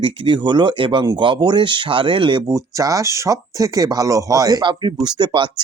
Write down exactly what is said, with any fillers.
বিক্রি হলো এবং গোবরের সারে লেবু চাষ সব থেকে ভালো হয়। আপনি বুঝতে পারছেন